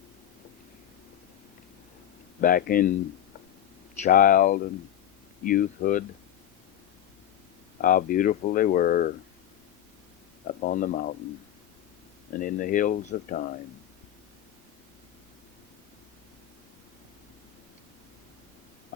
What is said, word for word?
Back in child and youthhood, how beautiful they were upon the mountain and in the hills of time.